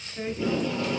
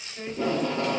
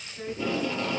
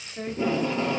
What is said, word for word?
thirty